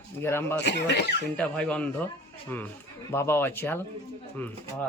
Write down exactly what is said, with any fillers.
গ্রামবাসী তিনটা ভাই বন্ধ, বাবা অচল।